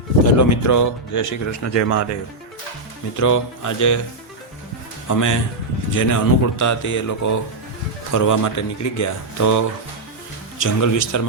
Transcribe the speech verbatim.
Hello મિત્રો, જય શ્રી કૃષ્ણ, જય મહાદેવ. મિત્રો, આજે અમે જેને અનુકૂળતા હતી એ લોકો ફરવા માટે નીકળી ગયા. તો જંગલ વિસ્તારમાં